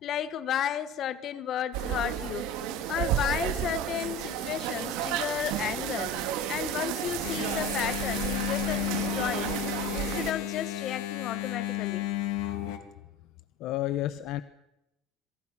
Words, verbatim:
like why certain words hurt you or why certain situations trigger anger. And once you see the pattern, you listen with choice instead of just reacting automatically. Uh, yes, and